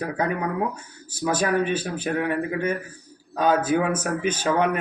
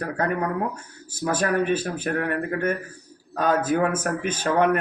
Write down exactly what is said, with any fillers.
కానీ మనము శ్మశానం చేసినాం శరీరాన్ని. ఎందుకంటే ఆ జీవాన్ని చంపి శవాల్ని